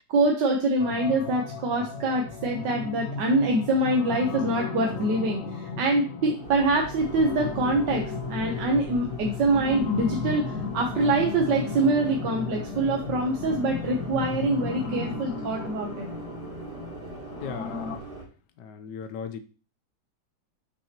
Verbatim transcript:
Quotes also remind us that Skarsgård said that that unexamined life is not worth living, and p- perhaps it is the context. And unexamined digital afterlife is like similarly complex, full of promises, but requiring very careful thought about it. Yeah, and your logic